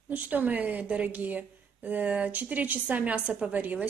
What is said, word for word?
Ну что, мои дорогие, четыре часа мясо поварилось.